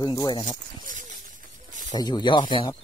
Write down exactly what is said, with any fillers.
พึ่งด้วยนะครับแต่อยู่ยอดนะครับ